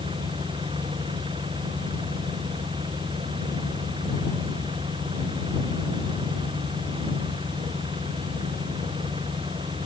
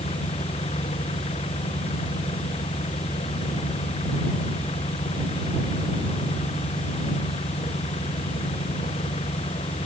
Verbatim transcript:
(no speech)